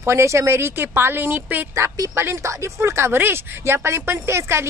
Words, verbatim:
Foundation Mary Kay paling nipis tapi paling tak di full coverage. Yang paling penting sekali,